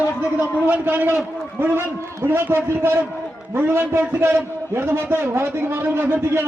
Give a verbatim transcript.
മുഴുവൻ കാണികളും മുഴുവൻ മുഴുവൻ ടോക്സിക്കാരും മുഴുവൻ ടോക്സിക്കാരും ഇടതുപക്ഷ ഭാഗത്തേക്ക് മാറുമെന്ന് അഭ്യർത്ഥിക്കുകയാണ്.